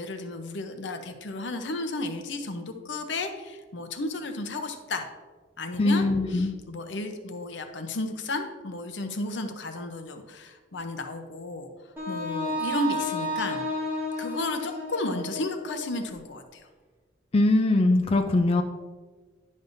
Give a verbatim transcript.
예를 들면 우리나라 대표를 하는 삼성, 엘지 정도 급의 뭐 청소기를 좀 사고 싶다. 아니면 음. 뭐, 엘, 뭐 약간 중국산? 뭐 요즘 중국산도 가전도 좀 많이 나오고 뭐 이런 게 있으니까 그거를 조금 먼저 생각하시면 좋을 것 같아요. 음, 그렇군요.